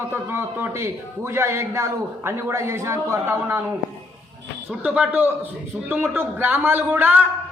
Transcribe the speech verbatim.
తోటి పూజ యజ్ఞాలు అన్నీ కూడా చేసినాను కోరుతా ఉన్నాను. చుట్టుపట్టు చుట్టుముట్టు గ్రామాలు కూడా